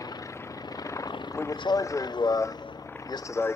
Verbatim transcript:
We were trying to, uh, yesterday,